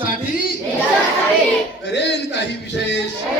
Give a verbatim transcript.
साठी करेन काही विशेष